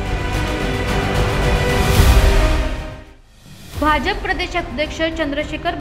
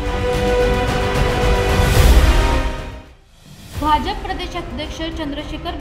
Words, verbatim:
भाजप प्रदेशाध्यक्ष चंद्रशेखर